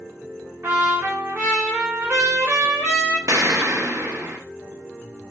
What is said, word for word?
(no speech)